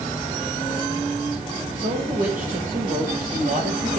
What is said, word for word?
So the witch took some ropes and water from